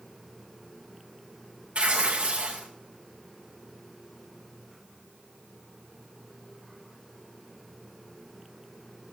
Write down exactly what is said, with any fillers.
(no speech)